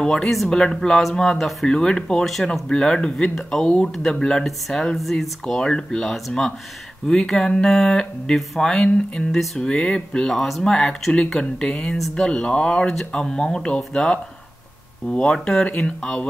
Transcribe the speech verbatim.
What is blood plasma? The fluid portion of blood without the blood cells is called plasma. We can uh, define in this way. Plasma actually contains the large amount of the water in our